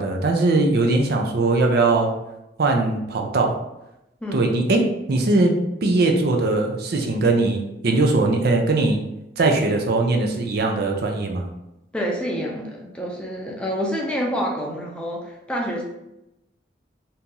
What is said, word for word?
呃，但是有点想说要不要换跑道？对嗯。你，哎，你是毕业做的事情跟你研究所念，呃，跟你在学的时候念的是一样的专业吗？对，是一样的，都是呃，我是念化工，然后大学